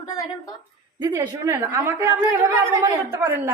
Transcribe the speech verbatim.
দেখেন তো দিদি শোনেন, আমাকে আপনি এভাবে অপমান করতে পারেন না।